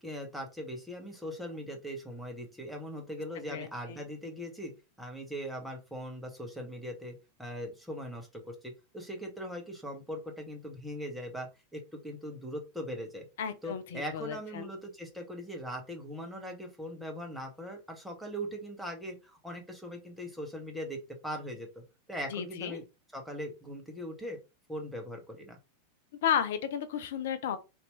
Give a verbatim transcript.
কে তার চেয়ে বেশি আমি সোশ্যাল মিডিয়াতে সময় দিচ্ছি। এমন হতে গেল বুঝতে যে আমি পেরেছি। আড্ডা দিতে গিয়েছি, আমি যে আমার ফোন বা সোশ্যাল মিডিয়াতে আ সময় নষ্ট করছি। তো সেক্ষেত্রে হয় কি সম্পর্কটা কিন্তু ভেঙে যায় বা একটু কিন্তু দূরত্ব বেড়ে যায়। তো একদম ঠিক এখন আমি বলেছেন। মূলত চেষ্টা করি যে রাতে ঘুমানোর আগে ফোন ব্যবহার না করার। আর সকালে উঠে কিন্তু আগে অনেকটা সময় কিন্তু এই সোশ্যাল মিডিয়া দেখতে পার হয়ে যেত। তো জি, এখন জি। কিন্তু আমি সকালে ঘুম থেকে উঠে ফোন ব্যবহার করি না। বাহ! এটা কিন্তু খুব সুন্দর একটা